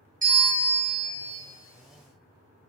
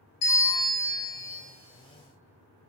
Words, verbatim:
(no speech)